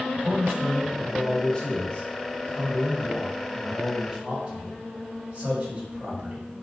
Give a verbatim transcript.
Punishment of all this is, condemned law, and all which ought to be, such is property.